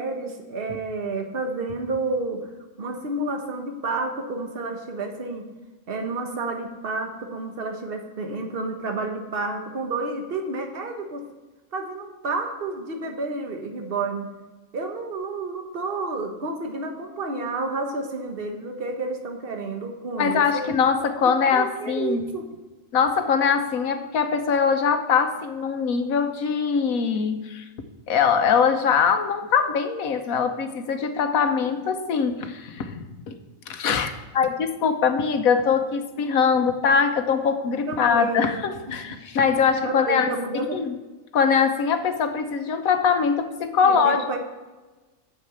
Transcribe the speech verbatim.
mulheres é, fazendo uma simulação de parto, como se elas estivessem é, numa sala de parto, como se elas estivessem entrando em trabalho de parto, com dor, e tem médicos fazendo partos de bebê reborn. Eu não estou conseguindo acompanhar o raciocínio deles, o que é que eles estão querendo com Mas isso. eu acho que, nossa, quando é assim... Nossa, quando é assim é porque a pessoa ela já tá assim num nível de... Ela, ela já não tá bem mesmo, ela precisa de tratamento assim. Ai, desculpa, amiga, tô aqui espirrando, tá? Que eu tô um pouco gripada. Mas eu acho que quando é assim, quando é assim, a pessoa precisa de um tratamento psicológico.